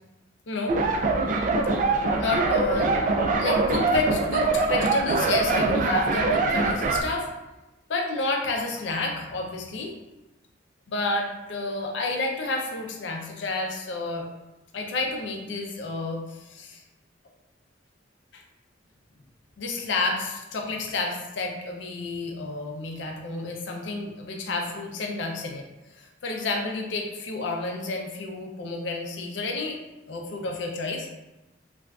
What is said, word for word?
No, not all. Like cooked, veg- cooked vegetables, yes, I do have them with curries and stuff, but not as a snack, obviously. But uh, I like to have fruit snacks, such as uh, I try to make this uh, this slabs, chocolate slabs that we uh, make at home is something which have fruits and nuts in it. For example, you take few almonds and few pomegranate seeds or any uh, fruit of your choice.